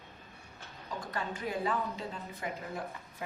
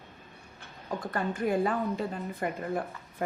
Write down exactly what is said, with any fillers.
ఒక కంట్రీ ఎలా ఉంటే దాన్ని ఫెడరల్